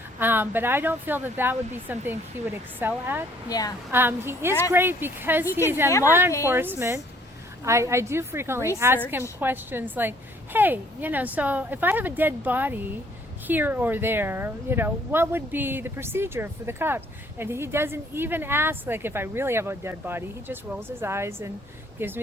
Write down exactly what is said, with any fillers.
Um, but I don't feel that that would be something he would excel at. Yeah. Um, he is that, great because he he's in law things. enforcement. I, I do frequently Research. ask him questions like, hey, you know, so if I have a dead body here or there, you know, what would be the procedure for the cops? And he doesn't even ask, like, if I really have a dead body. He just rolls his eyes and gives me